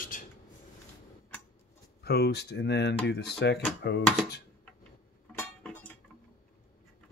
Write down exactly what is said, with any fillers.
post and then do the second post.